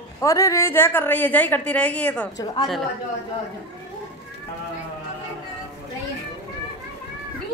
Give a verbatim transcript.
अरे रे जय कर रही है, जय करती रहेगी ये तो। चलो आ जाओ आ जाओ आ जाओ।